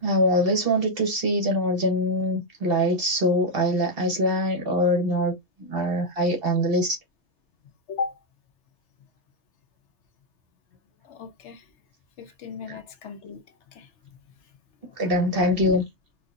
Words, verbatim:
I've always wanted to see the northern lights, so Isla- Iceland or North are high on the list. Okay, fifteen minutes complete. Okay. Okay, done. Thank you.